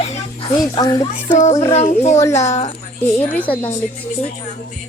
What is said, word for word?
Wait, ang lipstick. Sobrang pula. Iirisad ng lipstick.